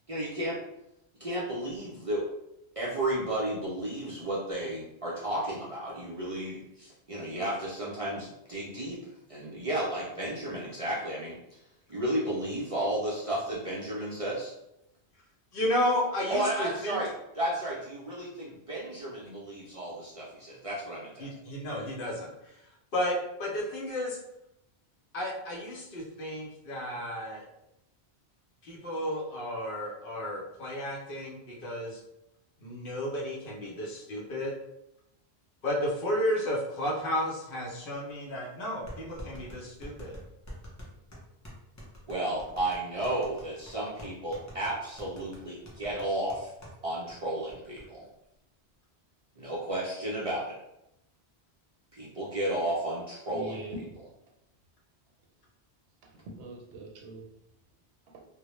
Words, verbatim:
You know, you can't, you can't believe that everybody believes what they are talking about. You really, you know, you have to sometimes dig deep. And yeah, like Benjamin, exactly. I mean, you really believe all the stuff that Benjamin says? You know, I used oh, to I'm think... sorry, I'm sorry, do you really think Benjamin believes all the stuff he said? That's what I meant to ask. You, you know, he doesn't. But, but the thing is, I, I used to think that people are, are play acting because nobody can be this stupid. But the four years of Clubhouse has shown me that no, people can be this stupid. Well, I know that some people absolutely get off on trolling people. No question about it. People get off on trolling yeah. people.